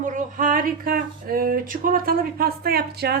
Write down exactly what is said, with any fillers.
Harika e, çikolatalı bir pasta yapacağız.